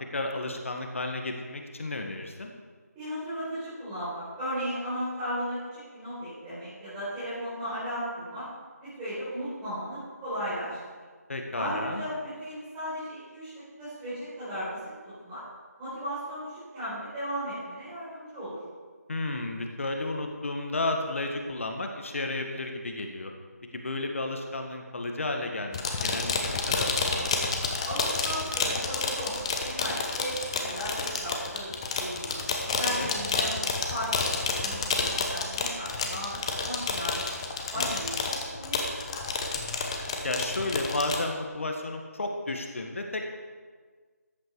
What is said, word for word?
Tekrar alışkanlık hâline getirmek için ne önerirsin? Bir hatırlatıcı kullanmak, örneğin anahtarlığına küçük bir not eklemek ya da telefonuna alarm kurmak ritüeli unutmamanı kolaylaştırır. Pekâlâ. Ayrıca ritüeli sadece iki üç dakika sürecek kadar basit tutmak, motivasyon düşükken bile devam etmene yardımcı olur. Hımm, ritüeli unuttuğumda hatırlayıcı kullanmak işe yarayabilir gibi geliyor. Peki böyle bir alışkanlığın kalıcı hâle gelmesi genellikle ne kadar sürüyor? Alışkanlıkların kalıcı olması genellikle üç aydan beş haftalar sürebiliyor. Özellikle fark ettiğin değişiklikler karşına almadan müdahale etmek. Başka bir şey önerirsen. Ya, şöyle, bazen motivasyonum çok düştüğünde tek